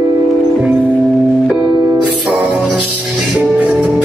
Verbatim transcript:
(no speech)